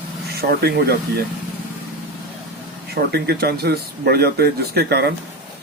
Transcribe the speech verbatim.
shorting हो जाती है, शॉर्टिंग के चांसेस बढ़ जाते हैं, जिसके कारण